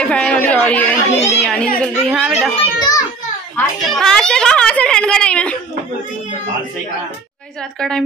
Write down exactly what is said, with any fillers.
Finally और ये बिरयानी निकल रही है। हाँ बेटा हाथ से कहा, हाथ से ठंड का टाइम है, रात का टाइम